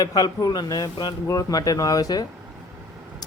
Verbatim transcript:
ફળ ફૂલ અને plant growth માટેનો આવે છે.